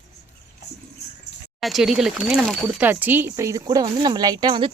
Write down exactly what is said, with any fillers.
செடிகளுக்குமே நம்ம கொடுத்தாச்சு. இப்போ இது கூட வந்து நம்ம லைட்டாக வந்து